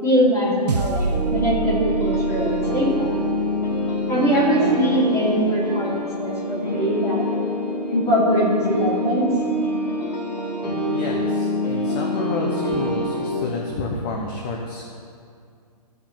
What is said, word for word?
feel magical and connected to culture at the same time. Have you ever seen any work artists portray that incorporate music elements? Yes, in some rural schools, students perform short